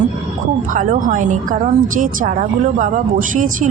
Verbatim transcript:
খুব ভালো হয়নি, কারণ যে চারাগুলো বাবা বসিয়েছিল